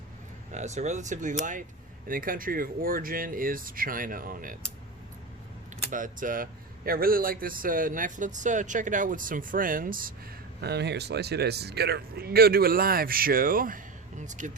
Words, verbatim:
Uh, so relatively light, and then country of origin is China on it. But uh, yeah, I really like this uh, knife. Let's uh, check it out with some friends. Um, here, Slicey Dice is gonna go do a live show. Let's get